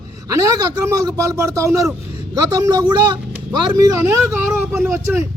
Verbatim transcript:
అనేక అక్రమాలకు పాల్పడుతూ ఉన్నారు. గతంలో కూడా వారి మీద అనేక ఆరోపణలు వచ్చినాయి.